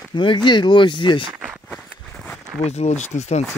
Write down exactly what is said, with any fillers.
Ну и где лось здесь? Возле лодочной станции.